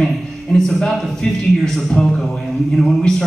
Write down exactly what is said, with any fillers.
And it's about the fifty years of POCO. And, you know, when we started